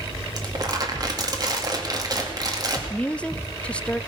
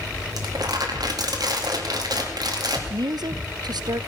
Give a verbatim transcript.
Music to start